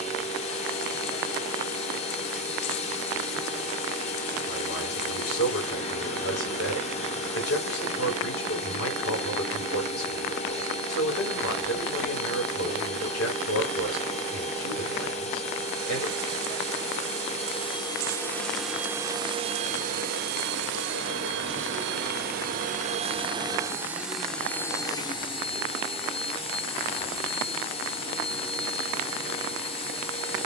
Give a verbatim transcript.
Silver typing because of that. The Jefferson Court reached what you might call public importance. So within a month, everybody in Maricopa knew that Jeff Thorpe was included lands, and